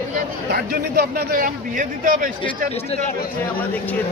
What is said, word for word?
তার জন্য তো আপনাদের বিয়ে দিতে হবে, স্টেচার দিতে হবে। আমরা দেখছি